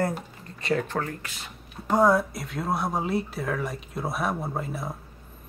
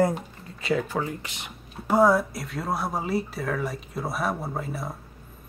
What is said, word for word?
and you check for leaks. But if you don't have a leak there, like you don't have one right now,